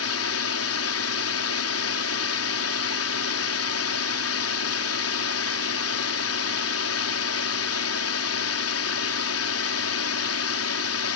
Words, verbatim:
(no speech)